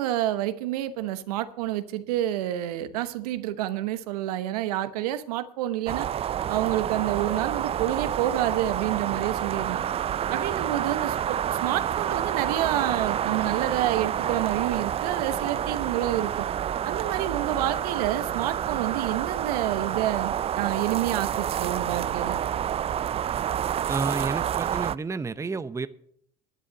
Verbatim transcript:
வரைக்குமே இப்ப இந்த ஸ்மார்ட் ஃபோன வச்சுட்டு தான் சுத்திட்டு இருக்காங்கன்னே சொல்லலாம். ஏன்னா, யார் கையிலயாவது ஸ்மார்ட் ஃபோன் இல்லன்னா, அவங்களுக்கு அந்த ஒரு நாள் வந்து பொழுதே போகாது அப்படின்ற மாரியே சொல்லிரலாம். அப்படின்னும்போது இந்த ஸ்போ ஸ்மார்ட் ஃபோன் வந்து நெறையா நம்ம நல்லதா எடுத்துக்கிற மாரியும் இருக்கு. அதுல சில தீங்குகளும் இருக்கும். அந்த மாரி உங்க வாழ்க்கையில ஸ்மார்ட் ஃபோன் வந்து எந்தெந்த இத அ எளிமையா ஆக்குச்சு உங்க வாழ்க்கையில? ஆ எனக்கு பார்த்தீங்க அப்டின்னா, நெறைய உபயோ